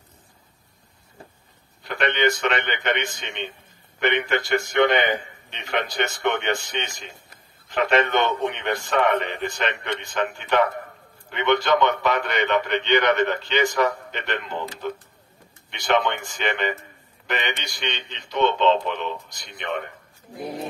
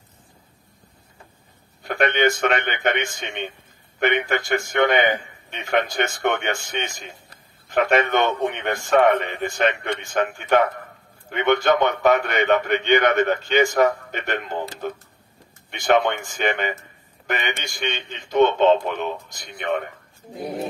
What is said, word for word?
Fratelli e sorelle carissimi, per intercessione di Francesco di Assisi, fratello universale ed esempio di santità, rivolgiamo al Padre la preghiera della Chiesa e del mondo. Diciamo insieme: benedici il tuo popolo, Signore.